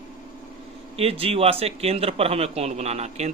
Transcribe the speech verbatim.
इस जीवा से केंद्र पर हमें कोण बनाना, केंद्र